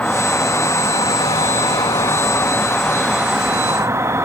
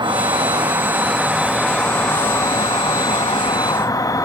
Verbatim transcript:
(no speech)